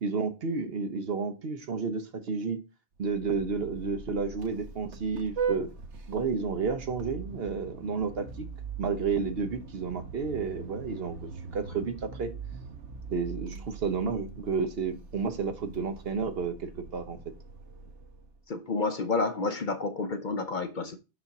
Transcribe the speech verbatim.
ils ont pu, ils ils auront pu changer de stratégie, de, de, de, de se la jouer défensif. euh, Voilà, ils n'ont rien changé euh, dans leur tactique, malgré les deux buts qu'ils ont marqués. Et voilà, ils ont reçu quatre buts après. Et je trouve ça dommage. Que c'est, pour moi, c'est la faute de l'entraîneur euh, quelque part, en fait. C'est- Pour moi, c'est voilà. Moi, je suis d'accord, complètement d'accord avec toi. C'est